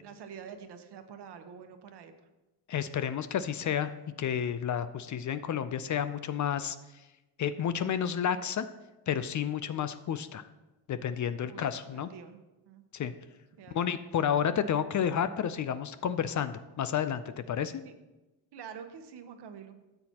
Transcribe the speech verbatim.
la salida de Allí sea para algo bueno para E P A. Esperemos que así sea y que la justicia en Colombia sea mucho más, eh, mucho menos laxa, pero sí mucho más justa, dependiendo del Más caso, ¿no? equitativa. Mm, Sí. de Moni, acuerdo. por ahora te tengo que dejar, pero sigamos conversando más adelante, ¿te parece? Sí, claro que sí, Juan Camilo.